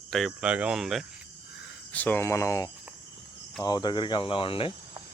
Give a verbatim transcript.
Type లాగా ఉంది. So మనం ఆవు దగ్గరికి వెళ్దామండి.